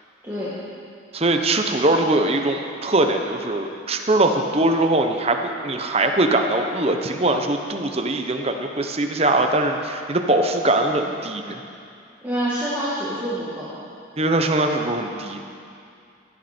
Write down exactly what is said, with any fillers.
对。所以吃土豆就会有一种特点，就是吃了很多之后，你还不你还会感到饿，尽管说肚子里已经感觉快塞不下了，但是你的饱腹感很低。因为升糖指数不高。因为它升糖指数很低。